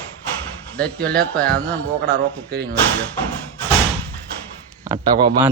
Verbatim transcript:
દૈત્યો લેતો આમ બોકડા રોકું કરીને વળી ગયો આ ટકો બાંધ